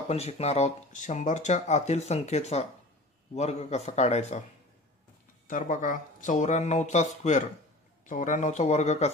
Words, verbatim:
आपण शिकणार आहोत शंभरच्या आतील संख्येचा वर्ग कसा काढायचा। तर बघा चौऱ्याण्णवचा स्क्वेअर चौऱ्याण्णवचा वर्ग कसा